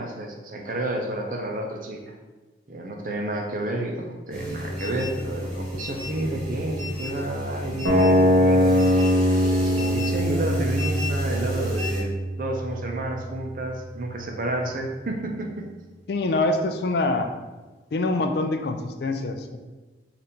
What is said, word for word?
se, se encarga de desbaratar a la otra chica. Y no tiene nada que ver, y no tiene nada que ver, pero como que se opine, que que la y si hay un lado feminista, el lado de todos somos hermanas juntas, nunca separarse. Sí, no, esta es una, tiene un montón de inconsistencias.